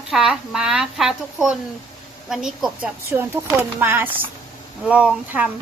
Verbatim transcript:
ค่ะมาค่ะทุกคนวันนี้กบจะชวนทุกคนมาลองทำ